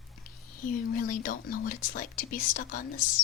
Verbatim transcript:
You really don't know what it's like to be stuck on this